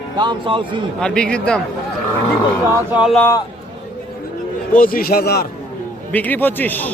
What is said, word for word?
দাম চাওছি। আর বিক্রির দাম পঁচিশ হাজার, বিক্রি পঁচিশ।